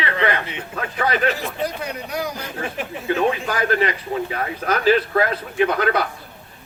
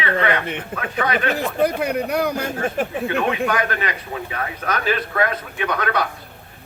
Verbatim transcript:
Let's try this one. You can always buy the next one, guys. On this, Craftsman, give a hundred bucks.